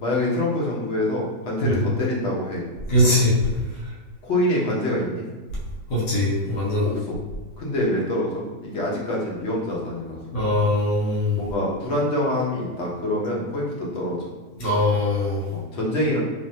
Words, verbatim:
만약에 트럼프 정부에서 관세를 더 때린다고 해. 그렇지. 코인에 관세가 있니? 없지. 완전 없어. 근데 왜 떨어져? 이게 아직까지는 위험자산이라서. 어... 뭔가 불안정함이 있다 그러면 코인부터 떨어져. 어... 전쟁이